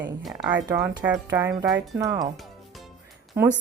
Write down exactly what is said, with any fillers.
नहीं है। I don't have time right now. मुझ